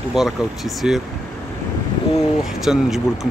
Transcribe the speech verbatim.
البركه والتيسير، وحتى نجيبوا لكم